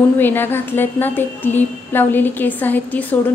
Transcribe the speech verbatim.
दोन वेण्या घातल्यात ना, ते क्लिप लावलेली केस आहेत ती सोडून